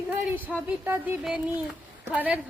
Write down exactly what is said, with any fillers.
ঘড়ি সবই তো দিবেনি ঘরের